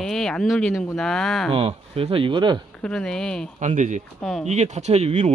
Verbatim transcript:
에이, 안 눌리는구나. 어, 그래서 이거를. 그러네. 안 되지. 어. 이게 닫혀야지 위로